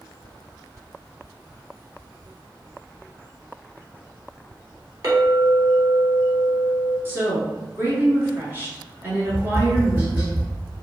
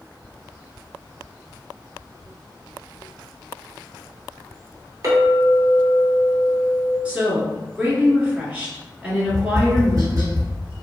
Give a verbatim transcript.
So, greatly refreshed and in a quieter mood,